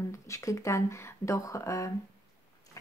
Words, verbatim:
und ich kriege dann doch äh,